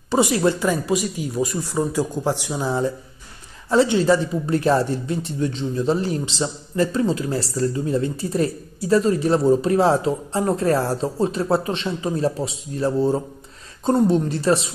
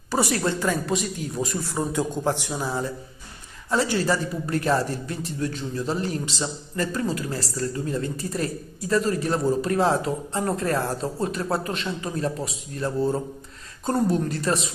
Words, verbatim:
Prosegue il trend positivo sul fronte occupazionale. A leggere i dati pubblicati il ventidue giugno dall'I N P S, nel primo trimestre del duemilaventitré i datori di lavoro privato hanno creato oltre quattrocentomila posti di lavoro, con un boom di trasformazione